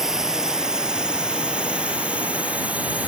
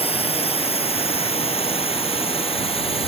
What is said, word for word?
(no speech)